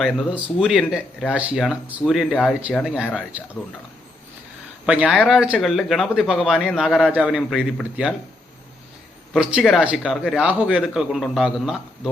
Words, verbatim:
പറയുന്നത് സൂര്യൻ്റെ രാശിയാണ്, സൂര്യൻ്റെ ആഴ്ചയാണ് ഞായറാഴ്ച. അതുകൊണ്ടാണ്. അപ്പം ഞായറാഴ്ചകളിൽ ഗണപതി ഭഗവാനെയും നാഗരാജാവിനെയും പ്രീതിപ്പെടുത്തിയാൽ വൃശ്ചിക രാശിക്കാർക്ക് രാഹുകേതുക്കൾ കൊണ്ടുണ്ടാകുന്ന